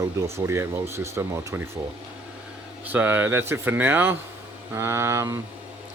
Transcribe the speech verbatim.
I'll do a forty-eight volt system or twenty-four. So that's it for now. Um,